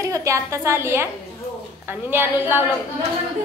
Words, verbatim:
होते आत्ताच आली आहे आणि ज्ञानू लावलं